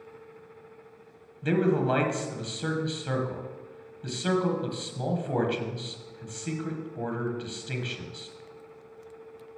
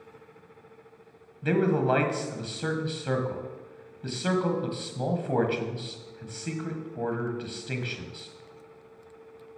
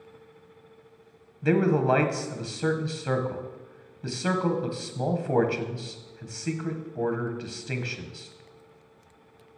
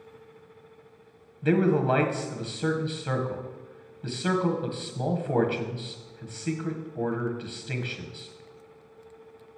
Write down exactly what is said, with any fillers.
They were the lights of a certain circle, the circle of small fortunes and secret order distinctions.